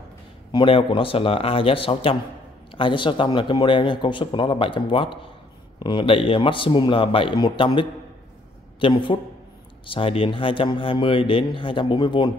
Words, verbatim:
Model của nó sẽ là A Z sáu trăm. A Z sáu trăm là cái model nha, công suất của nó là bảy trăm oát, đẩy maximum là bảy một trăm lít trên một phút, xài điện hai trăm hai mươi đến hai trăm bốn mươi vôn.